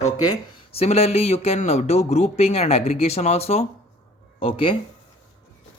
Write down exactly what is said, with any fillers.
Okay. Similarly, you can do grouping and aggregation also. Okay.